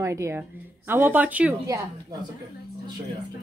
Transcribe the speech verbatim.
No idea. And what about you? Yeah. No, it's okay. I'll show you after.